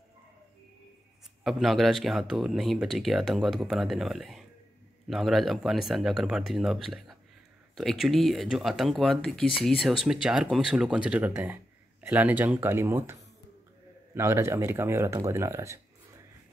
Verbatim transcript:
अब नागराज के हाथों नहीं बचेंगे आतंकवाद को पनाह देने वाले। नागराज अफगानिस्तान जाकर भारतीय झंडा वापस लाएगा। तो एक्चुअली जो आतंकवाद की सीरीज़ है उसमें चार कॉमिक्स हम लोग कंसिडर करते हैं, ऐलान जंग, काली मौत, नागराज अमेरिका में और आतंकवादी नागराज।